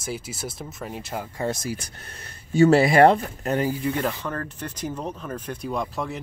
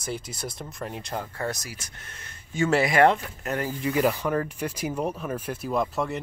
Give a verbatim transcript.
safety system for any child car seats you may have, and then you do get a one hundred fifteen volt, one hundred fifty watt plug-in.